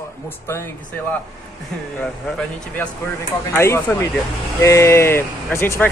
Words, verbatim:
Mustang, sei lá, uhum. pra gente ver as cores, ver qual que a gente Aí, gosta família, é, a gente vai